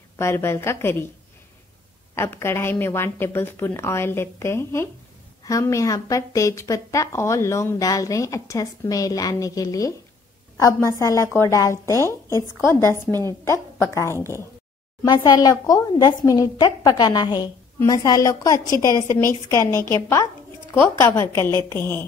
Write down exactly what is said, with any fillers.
परवल का करी। अब कढ़ाई में वन टेबलस्पून ऑयल लेते हैं। हम यहाँ पर तेज पत्ता और लौंग डाल रहे हैं अच्छा स्मेल आने के लिए। अब मसाला को डालते हैं, इसको दस मिनट तक पकाएंगे। मसाला को दस मिनट तक पकाना है। मसालों को अच्छी तरह से मिक्स करने के बाद इसको कवर कर लेते हैं।